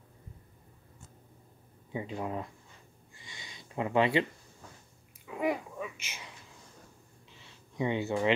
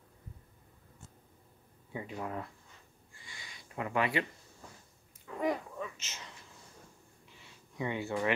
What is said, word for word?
Here, do you want a, do you want a blanket? Here you go, ready?